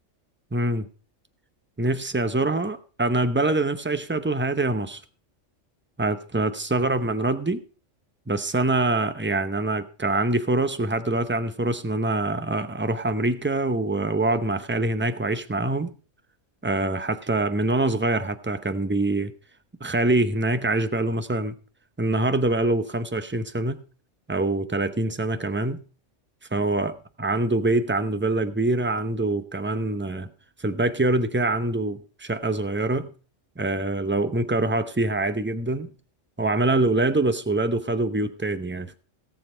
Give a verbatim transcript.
مم. نفسي ازورها، انا البلد اللي نفسي اعيش فيها طول حياتي هي مصر. هت- هتستغرب من ردي، بس انا يعني انا كان عندي فرص ولحد دلوقتي عندي فرص ان انا أ- اروح امريكا و- واقعد مع خالي هناك واعيش معاهم. آه، حتى من وانا صغير، حتى كان بي خالي هناك عايش بقاله مثلا النهارده بقاله خمسة وعشرين سنة او ثلاثين سنة كمان. فهو عنده بيت، عنده فيلا كبيرة، عنده كمان آه، في الباك يارد كده عنده شقة صغيرة. آه، لو ممكن اروح اقعد فيها عادي جدا. هو عملها لولاده، بس ولاده خدوا بيوت تاني يعني.